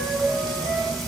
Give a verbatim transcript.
(no speech)